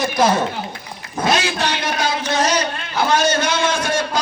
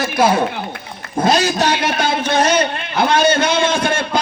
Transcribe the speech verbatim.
का हो, वही ताकत आप जो है हमारे राम आश्रय